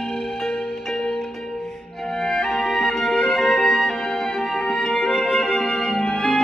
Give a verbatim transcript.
(no speech)